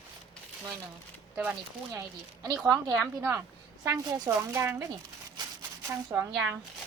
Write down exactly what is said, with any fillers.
หน่วยหนึ่งแต่วันนี้คู่ใหญ่ดีอันนี้ของแถมพี่น้องสร้างแค่สองยางได้นี่สร้างสองยาง